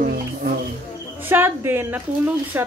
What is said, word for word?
Siya din, natulog siya